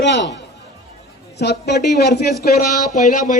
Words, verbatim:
Satpati versus कोरा पहिला